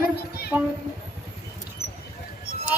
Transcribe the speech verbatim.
fun.